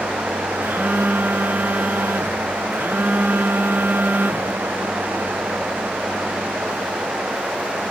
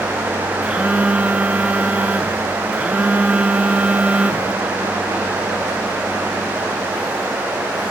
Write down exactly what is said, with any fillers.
(no speech)